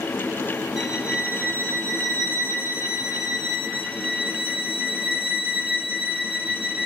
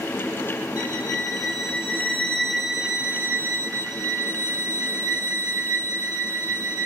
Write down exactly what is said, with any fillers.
(no speech)